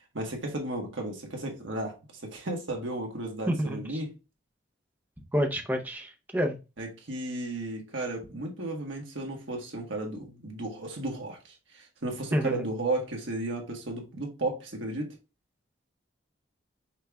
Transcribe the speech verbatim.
Mas você quer saber uma, calma, você quer, sa- ah, você quer saber uma curiosidade sobre mim? Conte, conte. Quero. É que, cara, muito provavelmente se eu não fosse um cara do, do, ro- eu sou do rock. Se eu não fosse um cara do rock, eu seria uma pessoa do, do pop, você acredita?